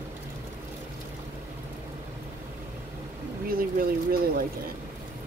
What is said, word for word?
Really, really, really liking it.